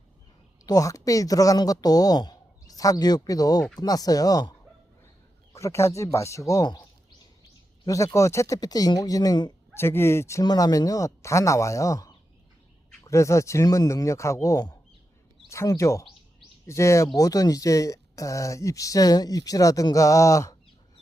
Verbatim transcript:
또 학비 들어가는 것도 사교육비도 끝났어요. 그렇게 하지 마시고 요새 그 챗지피티 인공지능 저기 질문하면요 다 나와요. 그래서 질문 능력하고 창조 이제 모든 이제 입시 입시라든가